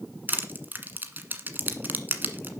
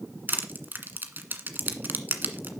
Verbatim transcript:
(no speech)